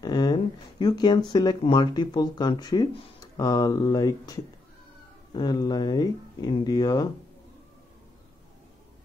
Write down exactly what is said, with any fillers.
and you can select multiple country uh, like uh, like India,